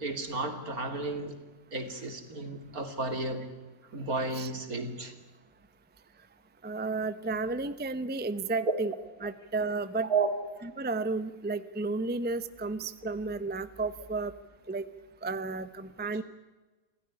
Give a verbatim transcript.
It's not traveling, existing uh, for a boy's rate. Uh, traveling can be exacting, but uh, but for Arun, like loneliness comes from a lack of uh, like uh, companion